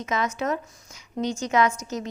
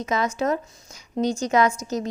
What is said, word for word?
cast और नीची cast के बीच